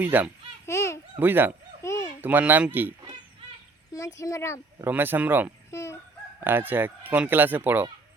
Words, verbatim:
বুঝলাম বুঝলাম তোমার নাম কি? রমেশ হেমব্রম। আচ্ছা, কোন ক্লাসে পড়ো?